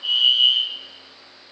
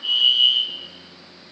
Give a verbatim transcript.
(no speech)